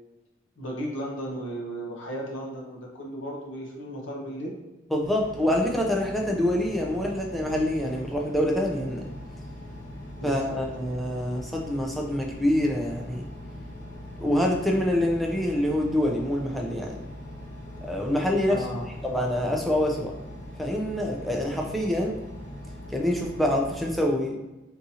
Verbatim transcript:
ضجيج لندن و وحياة لندن وده كله برضه بيقفلوا المطار بالليل؟ بالضبط، وعلى فكرة ترى رحلاتنا دولية مو رحلتنا محلية، يعني بنروح دولة ثانية هن. فصدمة صدمة كبيرة يعني. وهذا الترمينال اللي لنا فيه اللي هو الدولي مو المحلي يعني. آه، والمحلي نفسه آه. طبعا أسوأ وأسوأ. فإن يعني حرفيا قاعدين نشوف بعض شو نسوي.